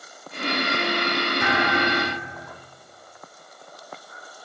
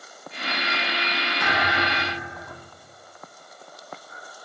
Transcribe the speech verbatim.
(no speech)